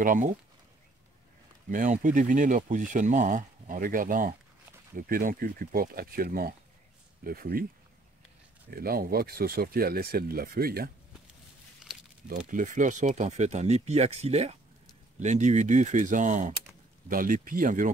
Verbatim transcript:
rameaux, mais on peut deviner leur positionnement hein, en regardant le pédoncule qui porte actuellement le fruit. Et là, on voit qu'ils sont sortis à l'aisselle de la feuille. Hein. Donc, les fleurs sortent en fait en épi axillaire, l'individu faisant dans l'épi environ